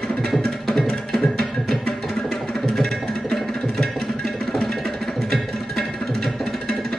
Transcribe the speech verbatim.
(no speech)